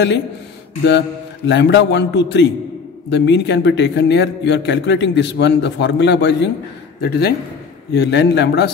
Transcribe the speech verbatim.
the lambda one, two, three, the mean can be taken here. You are calculating this one, the formula by using that is a len lambda